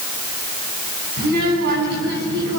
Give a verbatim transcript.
Nel quanto